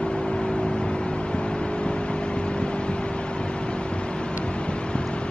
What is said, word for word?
(no speech)